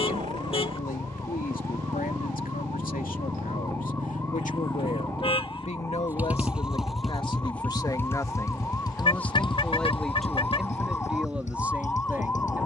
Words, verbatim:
greatly pleased with Brandon's conversational powers, which were rare, being no less than the capacity for saying nothing, and listening politely to an infinite deal of the same thing.